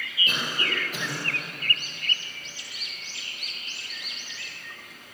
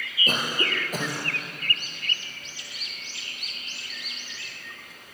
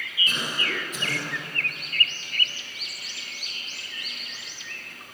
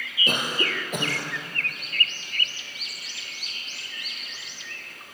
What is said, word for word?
(no speech)